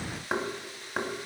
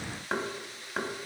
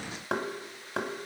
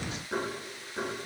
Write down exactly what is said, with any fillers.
(no speech)